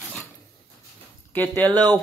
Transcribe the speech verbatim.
cái tê lơ